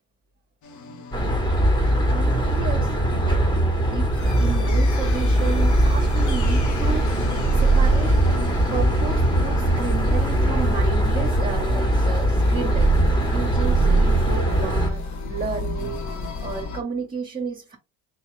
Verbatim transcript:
Yes, if in this suggestions often lead to separate purpose to screen time from mindless uh, like uh, screen time. Using screen for work, learning, or communication is